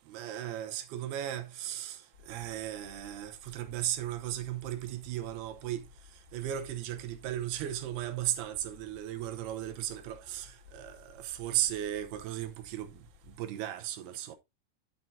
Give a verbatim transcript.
Beh, secondo me eh, potrebbe essere una cosa che è un po' ripetitiva, no? Poi è vero che di giacche di pelle non ce ne sono mai abbastanza del, del guardaroba delle persone, però eh, forse qualcosa di un pochino un po' diverso dal solito.